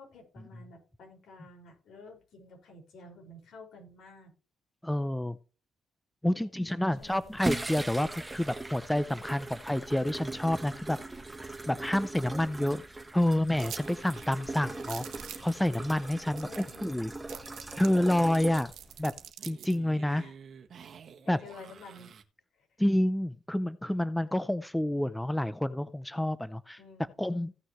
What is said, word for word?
ก็เผ็ดประมาณแบบปานกลางอะแล้วเรากินกับไข่เจียวคือมันเข้ากันมากเออโอ้จริงๆฉันอ่ะชอบไข่เจียวแต่ว่าก็คือแบบหัวใจสำคัญของไข่เจียวที่ฉันชอบนะคือแบบแบบห้ามใส่น้ำมันเยอะเออแหมฉันไปสั่งตามสั่งเนาะเขาใส่น้ำมันให้ฉันแบบโอ้โหเธอลอยอ่ะแบบจริงๆเลยนะแบบเป็นรอยน้ำมันจริงคือมันคือมันมันก็คงฟูอะเนาะหลายคนก็คงชอบอะเนาะอืแต่อมม